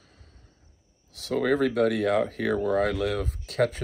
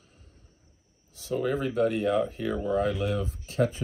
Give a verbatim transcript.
So everybody out here where I live catches